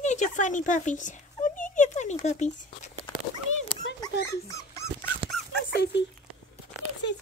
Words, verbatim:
These are funny puppies. Oh, these are funny puppies. These are funny puppies. Yes, Sissy. Yes, Sissy.